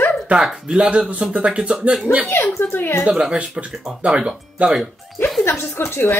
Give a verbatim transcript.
Tak, villager to są te takie co... No, nie. no wiem kto to jest. No dobra, weź, poczekaj, o, dawaj go, dawaj go. Jak ty tam przeskoczyłeś?